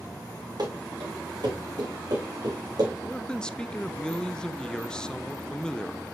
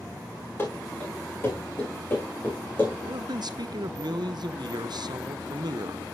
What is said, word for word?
We've been speaking of millions of years somewhat familiar.